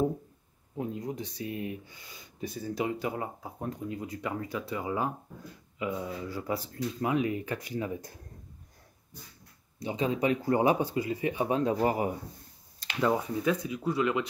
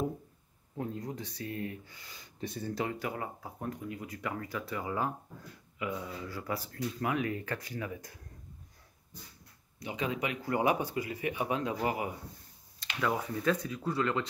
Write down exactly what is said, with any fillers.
au niveau de ces, de ces interrupteurs là. Par contre, au niveau du permutateur là, euh, je passe uniquement les quatre fils navettes. Ne regardez pas les couleurs là parce que je l'ai fait avant d'avoir euh, d'avoir fait mes tests et du coup je dois les retirer.